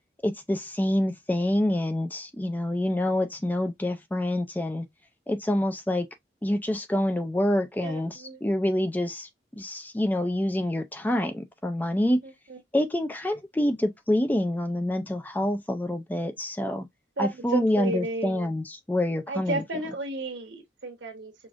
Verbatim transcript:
it's the same thing and, you know, you know it's no different and it's almost like you're just going to work and you're really just, s- you know, using your time for money. It can kind of be depleting on the mental health a little bit. So I De fully depleting. understand where you're I coming from. definitely think I need to